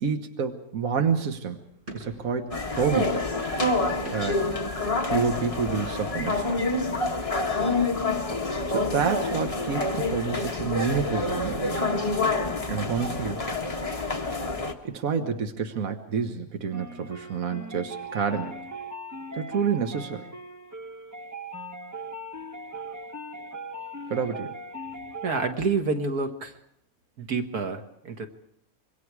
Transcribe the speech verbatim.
Each the warning system is a quite chronic that fewer people will suffer next. So that's what keeps the police system meaningful for me. And honestly, it's why the discussion like this between the professional and just academic, they're truly necessary. What about you? Yeah, I believe when you look deeper into